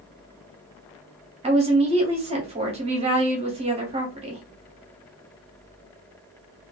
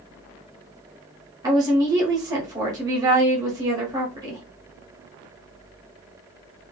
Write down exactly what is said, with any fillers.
I was immediately sent for to be valued with the other property.